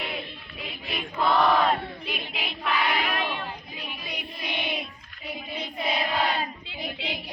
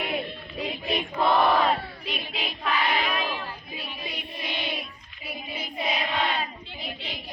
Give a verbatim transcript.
sixty-four, sixty-five, sixty-six, sixty-seven, sixty-eight.